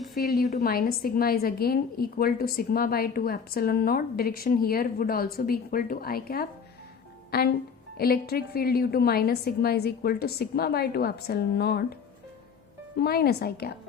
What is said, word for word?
field due to minus sigma is again equal to sigma by two epsilon naught. Direction here would also be equal to I cap, and electric field due to minus sigma is equal to sigma by two epsilon naught minus I cap.